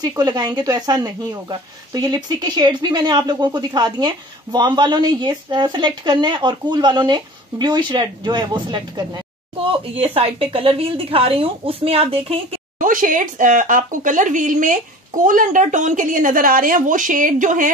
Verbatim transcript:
Lipstick को लगाएंगे तो ऐसा नहीं होगा। तो ये लिपस्टिक के शेड्स भी मैंने आप लोगों को दिखा दिए हैं। वार्म वालों ने ये सिलेक्ट करना है और कूल वालों ने ब्लूइश रेड जो है वो सिलेक्ट करना है। तो ये साइड पे कलर व्हील दिखा रही हूँ, उसमें आप देखें कि जो शेड्स आपको कलर व्हील में कूल अंडरटोन के लिए नजर आ रहे हैं वो शेड जो है